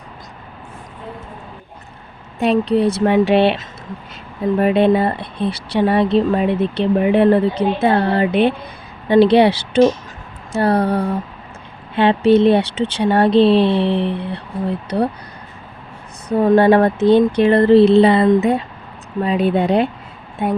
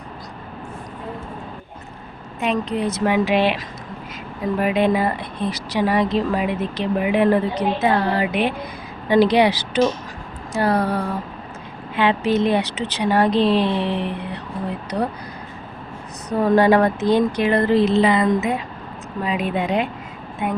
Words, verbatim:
Thank you ಯಜಮಾನ್ರೆ, ನನ್ನ ಬರ್ಡೇನ ಎಷ್ಟು ಚೆನ್ನಾಗಿ ಮಾಡಿದ್ದಕ್ಕೆ. ಬರ್ಡೇ ಅನ್ನೋದಕ್ಕಿಂತ ಆ ಡೇ ನನಗೆ ಅಷ್ಟು ಹ್ಯಾಪಿಲಿ ಅಷ್ಟು ಚೆನ್ನಾಗಿ ಹೋಯಿತು. ಸೊ ನಾನು ಅವತ್ತು ಏನು ಕೇಳಿದ್ರು ಇಲ್ಲ ಅಂದೆ ಮಾಡಿದ್ದಾರೆ.